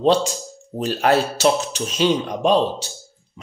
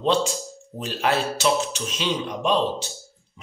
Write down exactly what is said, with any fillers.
What will I talk to him about?